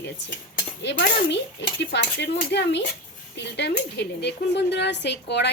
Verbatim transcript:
গেছে। এবার আমি একটি পাত্রের মধ্যে আমি তিলটা আমি ঢেলে, দেখুন বন্ধুরা সেই কড়াই